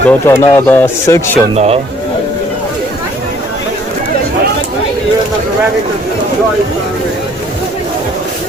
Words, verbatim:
Go to another section now.